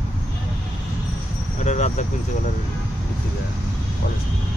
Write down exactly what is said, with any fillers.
ada Razzaq Kunci kalau itu ya.